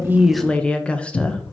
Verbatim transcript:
Use Lady Augusta.